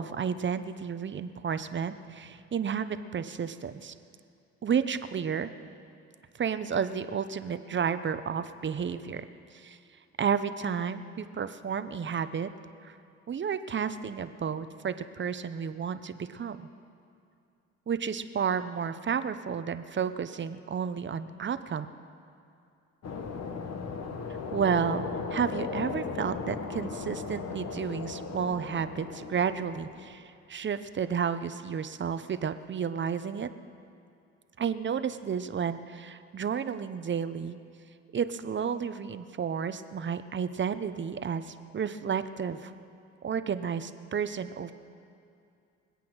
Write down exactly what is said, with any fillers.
of identity reinforcement in habit persistence, which clear frames as the ultimate driver of behavior. Every time we perform a habit, we are casting a vote for the person we want to become, which is far more powerful than focusing only on outcome. Well, have you ever felt that consistently doing small habits gradually shifted how you see yourself without realizing it? I noticed this when journaling daily. It slowly reinforced my identity as reflective, organized person over